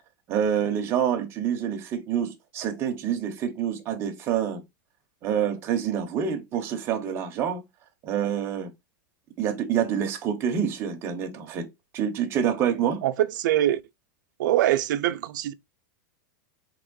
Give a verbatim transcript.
Euh, les gens utilisent les fake news. Certains utilisent les fake news à des fins euh, très inavouées pour se faire de l'argent. Euh, Il y a de, il y a de l'escroquerie sur Internet, en fait. Tu, tu- tu es d'accord avec moi? En fait, c'est ouais, ouais, c'est même considéré